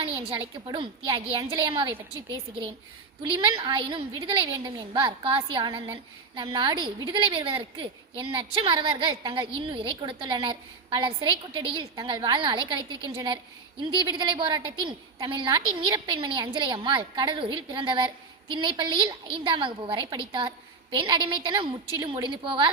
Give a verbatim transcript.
என்று அழைக்கப்படும் தியாகி அஞ்சலை அம்மாவை பற்றி பேசுகிறேன். துளிமண் ஆயினும் விடுதலை வேண்டும் என்பார் காசி ஆனந்தன். நம் நாடு விடுதலை பெறுவதற்கு எண்ணற்ற மறவர்கள் தங்கள் இன்னுயிரை கொடுத்துள்ளனர். பலர் சிறை கொட்டடியில் தங்கள் வாழ்நாளை கழித்திருக்கின்றனர். இந்திய விடுதலை போராட்டத்தின் தமிழ்நாட்டின் வீரப்பெண்மணி அஞ்சலை அம்மாள் கடலூரில் பிறந்தவர். திண்ணைப்பள்ளியில் ஐந்தாம் வகுப்பு வரை படித்தார். பெண் அடிமைத்தனம் முற்றிலும் ஒழிந்து போகாத